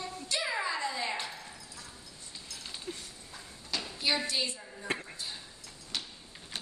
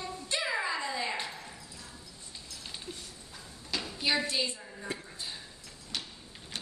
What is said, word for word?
Get her out of there! Your days are numbered.